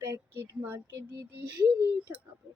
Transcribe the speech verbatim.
Packet মাকে দিদি ঠকাবো।